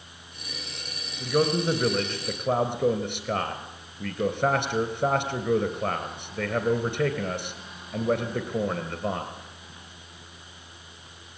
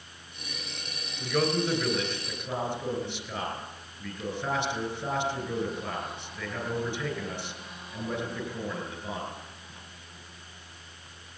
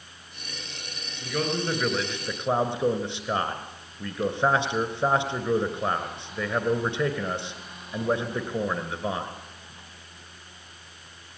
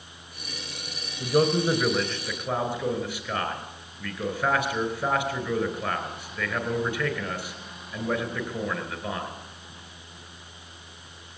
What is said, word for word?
We go through the village, the clouds go in the sky. We go faster, faster go the clouds. They have overtaken us and wetted the corn and the vine.